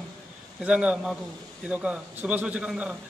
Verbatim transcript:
నిజంగా మాకు ఇదొక శుభసూచకంగా